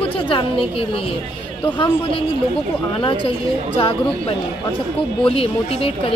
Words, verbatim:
कुछ है जानने के लिए। तो हम बोलेंगे लोगों को आना चाहिए, जागरूक बनिए और सबको बोलिए, मोटिवेट करिए।